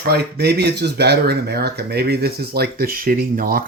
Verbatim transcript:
try. Maybe it's just better in America. Maybe this is like the shitty knockoff